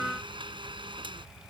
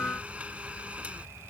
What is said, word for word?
(no speech)